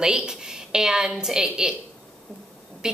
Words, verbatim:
lake, and it, it